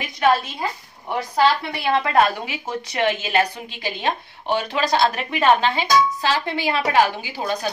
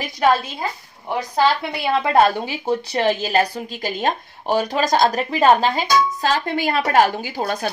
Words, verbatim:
मिर्च डाल दी है और साथ में मैं यहाँ पर डाल दूंगी कुछ ये लहसुन की कलियां और थोड़ा सा अदरक भी डालना है। साथ में मैं यहाँ पर डाल दूंगी थोड़ा सा